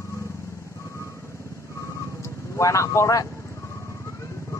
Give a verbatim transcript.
Qua nặng con đấy.